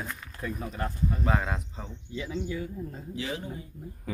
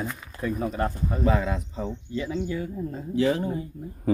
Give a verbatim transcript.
เคยนอนกระดาษสะเพาบ่ากระดาษสะเพาเยอะนั่งเยอะนั่นเยอะนั่น